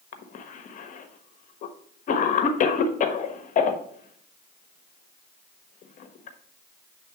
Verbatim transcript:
(no speech)